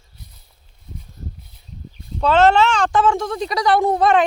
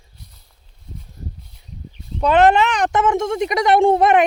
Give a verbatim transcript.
पळाला आतापर्यंत तो तिकडे जाऊन उभा राहील.